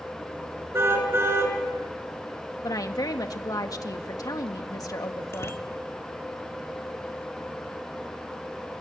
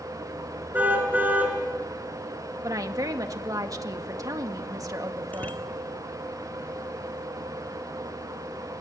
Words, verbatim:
But I am very much obliged to you for telling me, Mister Oglethorpe.